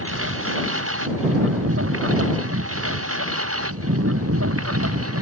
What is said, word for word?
(no speech)